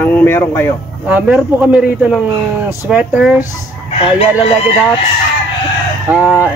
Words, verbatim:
Ang meron kayo? Uh, meron po kami rito ng sweaters, uh, yellow legged hats, uh,